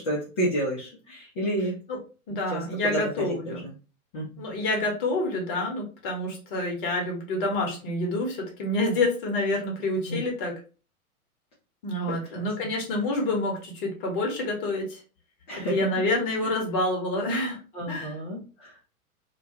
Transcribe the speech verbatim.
Что это ты делаешь? Или Ну да, часто я куда-то ходить готовлю. нужно? Мгм. Ну, я готовлю, да, ну, потому что я люблю домашнюю еду. Всё-таки меня с детства, наверно, приучили М. так. Вот. Но, Прекрасно. конечно, муж бы мог чуть-чуть побольше готовить. Это я, наверно, его разбаловала. Ага.